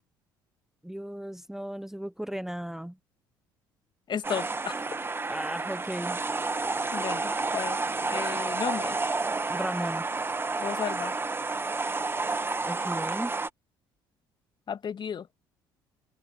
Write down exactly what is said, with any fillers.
Dios, no, no se me ocurre nada. Stop. Ah, ok. Bueno, a ver. Eh, nombres. Ramón. Rosalba. Ok. Apellido.